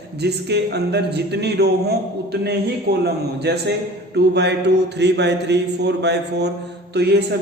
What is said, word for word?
जिसके अंदर जितनी रो हो उतने ही कॉलम हो, जैसे two by two, three by three, four by four, तो ये सब